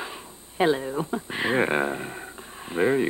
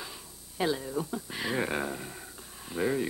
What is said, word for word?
Hello. Yeah, there you